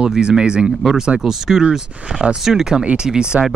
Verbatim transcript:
of these amazing motorcycles, scooters, uh, soon to come A T V side